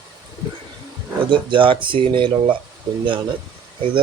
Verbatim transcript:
ഇത് ജാക്സീനയിലുള്ള കുഞ്ഞാണ്. ഇത്